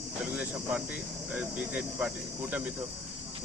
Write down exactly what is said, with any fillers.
Telugu Desam party BJP party కూటమితో